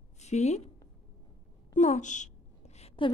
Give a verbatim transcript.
في اتناشر.